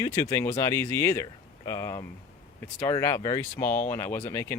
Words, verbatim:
YouTube thing was not easy either. Um, it started out very small and I wasn't making